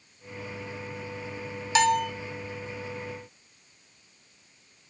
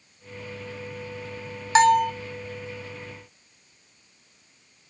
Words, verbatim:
(no speech)